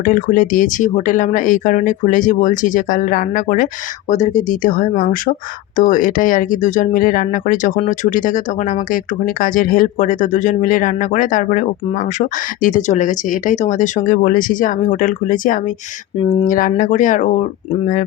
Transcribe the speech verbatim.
Hotel খুলে দিয়েছি। Hotel আমরা এই কারণে খুলেছি বলছি যে কাল রান্না করে ওদেরকে দিতে হয় মাংস, তো এটাই আর কি। দুজন মিলে রান্না করে, যখন ও ছুটি থাকে তখন আমাকে একটুখানি কাজের হেল্প করে, তো দুজন মিলে রান্না করে তারপরে ও মাংস দিতে চলে গেছে। এটাই তোমাদের সঙ্গে বলেছি যে আমি হোটেল খুলেছি, আমি রান্না করি আর ও